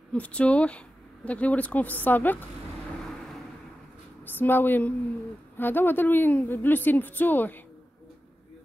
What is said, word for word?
مفتوح، داك اللي وريتكم في السابق سماوي هذا، وهذا الوين بلوسين مفتوح.